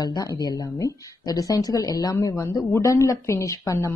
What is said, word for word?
தான் இது எல்லாமே. இந்த டிசைன்ஸ்கள் எல்லாமே வந்து உடன்ல ஃபினிஷ் பண்ண